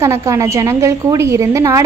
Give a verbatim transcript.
கணக்கான ஜனங்கள் கூடியிருந்து நாட